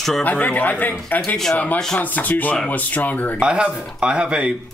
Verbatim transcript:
Strawberry I think, I think I think uh, my constitution what? was stronger against I have it. I have a